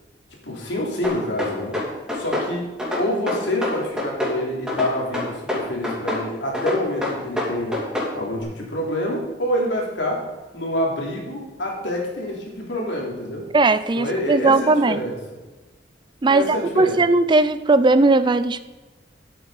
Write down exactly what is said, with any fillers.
Tipo, sim ou sim no caso. Só que ou você pode ficar com ele e dar a vida que você oferece para ele até o momento que ele tem algum tipo de problema, ou ele vai ficar no abrigo até que tem esse tipo de problema, entendeu? É, tem essa visão também. Mas aí você não teve problema em levar eles